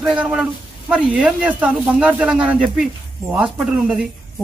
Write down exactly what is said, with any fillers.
కనబడాడు. మరి ఏం చేస్తాను బంగారు తెలంగాణ అని చెప్పి ఓ హాస్పిటల్ ఉండదు,